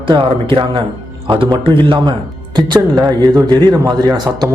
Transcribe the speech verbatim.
கத்த ஆரம்பிக்கிறாங்க. அது மட்டும் இல்லாம கிச்சன்ல ஏதோ எரியிற மாதிரியான சத்தமும்